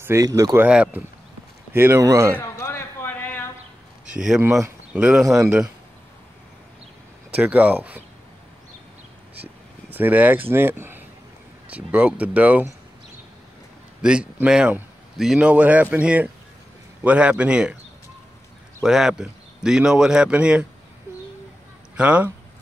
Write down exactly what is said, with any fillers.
See, look what happened. Hit and run. Don't go that far down. She hit my little Honda. Took off. She, see the accident? She broke the door. Ma'am, do you know what happened here? What happened here? What happened? Do you know what happened here? Huh?